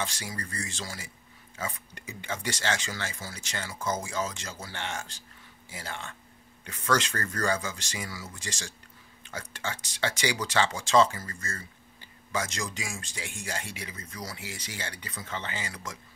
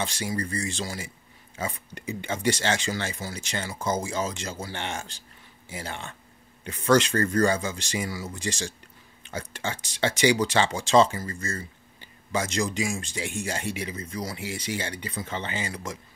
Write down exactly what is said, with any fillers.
I've seen reviews on it of, of this actual knife on the channel called We All Juggle Knives, and uh, the first review I've ever seen on it was just a a, a, a tabletop or talking review by Joe Doomsday. He got he did a review on his. He had a different color handle, but